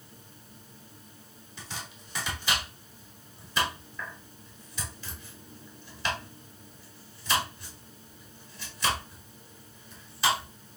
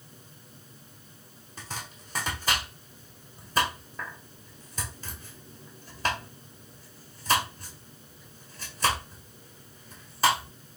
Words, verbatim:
(no speech)